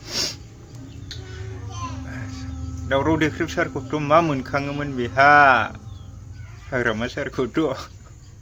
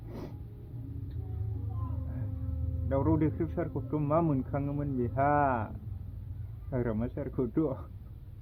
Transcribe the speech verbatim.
दावराव देख्रेब सारखौथ' मा मोनखाङोमोन बेहा हाग्रामा सारखौथ'